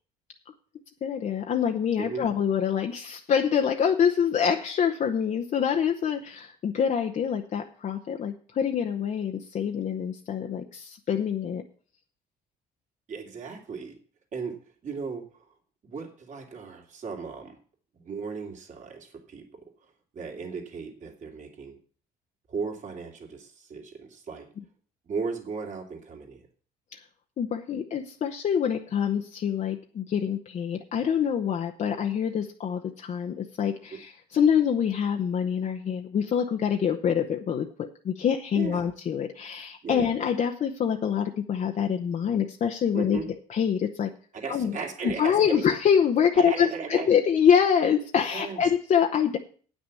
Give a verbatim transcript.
That's a good idea. Unlike me, I Mhm. probably woulda, like, spent it like, "Oh, this is extra for me." So that is a good idea, like, that profit, like, putting it away and saving it instead of, like, spending it. Exactly. And, you know, what, like, are some, um, warning signs for people that indicate that they're making poor financial decisions? Like, more is going out than coming in. Right, especially when it comes to, like, getting paid. I don't know why, but I hear this all the time. It's like Mhm. sometimes when we have money in our hand, we feel like we gotta get rid of it really quick. We can't hang Yeah, on to it. yeah. And I definitely feel like a lot of people have that in mind, especially when they Mhm. get paid. It's like, I gotta "Oh, I gotta spend it, I gotta right, spend it. right, where can I go spend it?" Yes. Yes. And so I